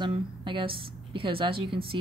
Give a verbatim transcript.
them, I guess, because as you can see,